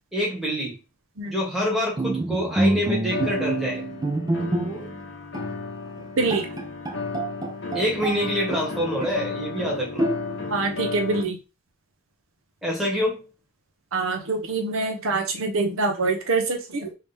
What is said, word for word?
एक बिल्ली जो हर बार खुद को आईने में देखकर डर जाए। बिल्ली। एक महीने के लिए ट्रांसफॉर्म होना है, ये भी याद रखना। हाँ ठीक है, बिल्ली। ऐसा क्यों? आ, क्योंकि मैं कांच में देखना अवॉइड कर सकती हूँ।